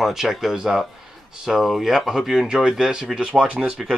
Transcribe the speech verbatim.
want to check those out. So, yep, I hope you enjoyed this. If you're just watching this because